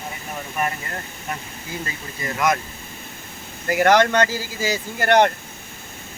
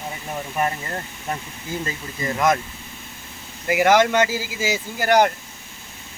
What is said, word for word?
கரெக்டாக வரும் பாருங்க. நான் சுற்றி இந்த பிடிச்ச இறால், இன்றைக்கு இறால் மாட்டி இருக்குது, சிங்க இறால்.